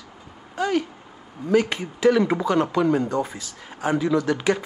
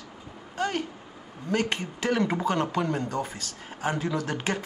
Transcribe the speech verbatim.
I make you tell him to book an appointment in the office, and you know that get